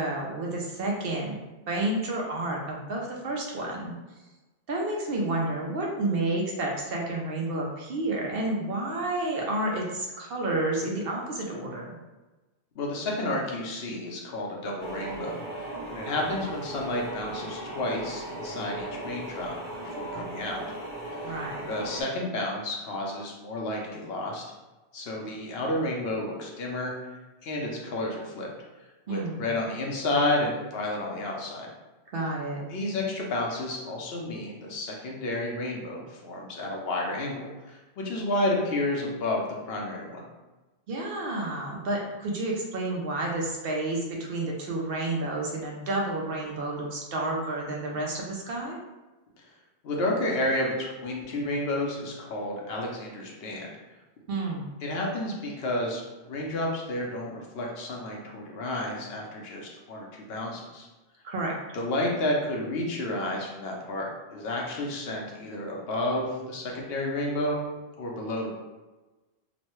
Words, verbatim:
uh, with the second paint or arc above the first one. That makes me wonder what makes that second rainbow appear and why are its colors in the opposite order? Well, the second arc you see is called a double rainbow, and it happens when sunlight bounces twice inside each raindrop before coming out. Right. The second bounce causes more light to be lost, so the outer rainbow looks dimmer and its colors are flipped, with red on Hmm. the inside and violet on the outside. Got it. These extra bounces also mean the secondary rainbow forms at a wider angle, which is why it appears above the primary one. Yeah, but could you explain why the space between the two rainbows in a double rainbow looks darker than the rest of the sky? The darker area between the two rainbows is called Alexander's band. Hmm. It happens because raindrops there don't reflect sunlight toward your eyes after just one or two bounces. Correct. The light that could reach your eyes from that part is actually sent either above the secondary rainbow or below the